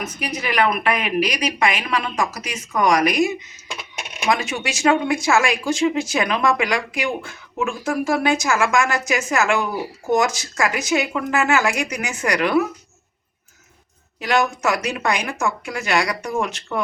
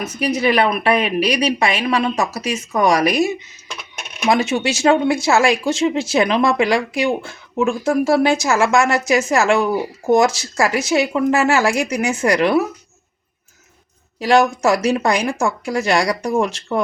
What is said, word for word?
పనస గింజలు ఇలా ఉంటాయండి. దీనిపైన మనం తొక్క తీసుకోవాలి. మనం చూపించినప్పుడు మీకు చాలా ఎక్కువ చూపించాను. మా పిల్లలకి ఉడుకుతుంటేనే చాలా బాగా నచ్చేసి అలా కూర కర్రీ చేయకుండానే అలాగే తినేశారు. ఇలా దీనిపైన తొక్క ఇలా జాగ్రత్తగా ఒలుచుకోవాలి.